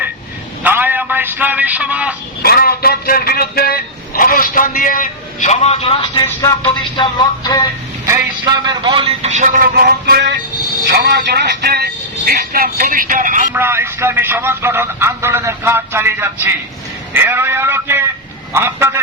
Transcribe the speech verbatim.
তাই আমরা ইসলামী সমাজ গণতন্ত্রের বিরুদ্ধে অবস্থান নিয়ে সমাজ ও রাষ্ট্রে ইসলাম প্রতিষ্ঠার লক্ষ্যে এই ইসলামের মৌলিক বিষয়গুলো গ্রহণ করে সমাজ ও রাষ্ট্রে ইসলাম প্রতিষ্ঠার আমরা ইসলামী সমাজ গঠন আন্দোলনের কাজ চালিয়ে যাচ্ছি। এর আলোকে আপনাদের